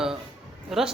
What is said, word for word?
रस